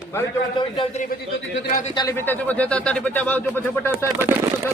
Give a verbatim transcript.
બાવીસ ચોવીસ ચોવીસ ત્રીસ બત્રીસ ચોત્રીસ છત્રીસ આડત્રીસ ચાલીસ પિસ્તાલીસ પચાસ સાઠ પચાસ બાવન ચોપન છપ્પન